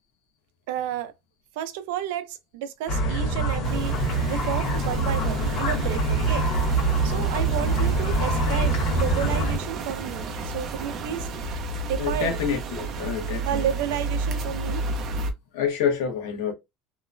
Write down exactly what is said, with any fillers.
Uh, First of all, let's discuss each and every reform one by one in a brief. Okay. So I want you to describe liberalization for me. So could you please Uh, define Definitely. Uh, a definitely. liberalization for me? Uh, sure, sure. Why not?